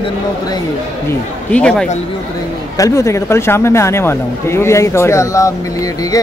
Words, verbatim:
दिन में उतरेंगे जी। ठीक है भाई, कल भी उतरेंगे। कल भी उतरेंगे तो कल शाम में मैं आने वाला हूँ, तो जो भी आएगी कवर करेंगे। मिलिए, ठीक है।